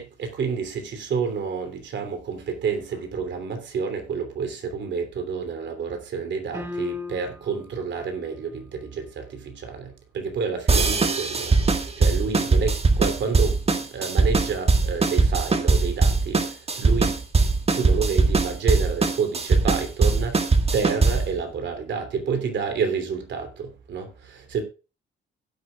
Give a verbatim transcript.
E quindi se ci sono, diciamo, competenze di programmazione, quello può essere un metodo nella lavorazione dei dati per controllare meglio l'intelligenza artificiale, perché poi alla fine lui, cioè lui non è, quando eh, maneggia eh, dei file o dei dati, lui, tu non lo vedi, ma genera del codice Python per elaborare i dati e poi ti dà il risultato, no? Se